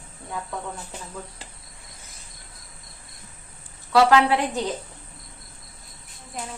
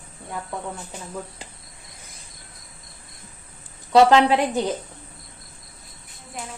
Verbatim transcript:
apa kau nak kena but? Kau pan pada jige.